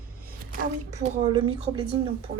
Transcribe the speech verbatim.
Ah oui, pour le microblading, donc pour